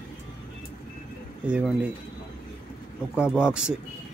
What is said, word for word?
ఇదిగోండి ఒక బాక్స్